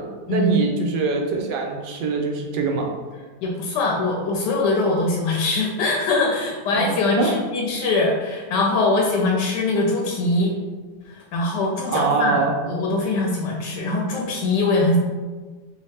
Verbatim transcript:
那你就是最喜欢吃的就是这个吗？也不算，我我所有的肉我都喜欢吃，我还喜欢吃啊鸡翅，然后我喜欢吃那个猪蹄，然后猪脚饭我哦，我都非常喜欢吃，然后猪皮我也很